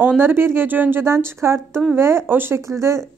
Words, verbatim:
Onları bir gece önceden çıkarttım ve o şekilde